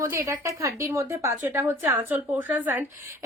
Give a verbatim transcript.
মধ্যে এটা একটা খাড্ডির মধ্যে পাচ্ছ, এটা হচ্ছে আঁচল পোর্শন অ্যান্ড